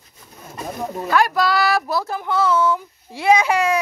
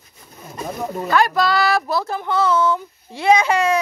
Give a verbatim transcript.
Hi, Bob. Welcome home. Yay!